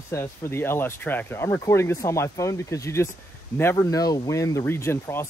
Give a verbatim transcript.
process for the L S tractor. I'm recording this on my phone because you just never know when the regen process